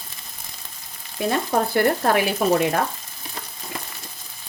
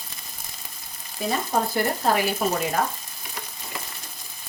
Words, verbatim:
പിന്നെ കുറച്ചൊരു കറി ലീഫും കൂടി ഇടാം.